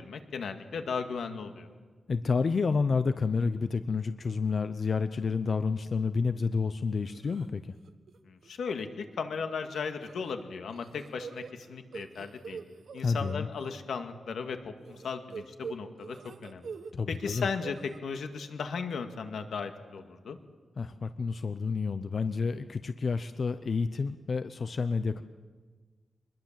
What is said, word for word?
sürmek genellikle daha güvenli oluyor. E, tarihi alanlarda kamera gibi teknolojik çözümler ziyaretçilerin davranışlarını bir nebze de olsun değiştiriyor mu peki? Hımm, şöyle ki kameralar caydırıcı olabiliyor ama tek başına kesinlikle yeterli değil. Hadi İnsanların ya. alışkanlıkları ve toplumsal bilinç de bu noktada çok önemli. Tabii Peki tabii. sence teknoloji dışında hangi yöntemler daha etkili olurdu? Heh, bak bunu sorduğun iyi oldu. Bence küçük yaşta eğitim ve sosyal medya